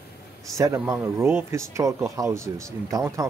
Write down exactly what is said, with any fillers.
Set among a row of historical houses in downtown